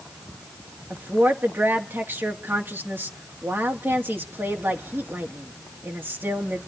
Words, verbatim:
Athwart the drab texture of consciousness, wild fancies played like heat lightning in a still midnight.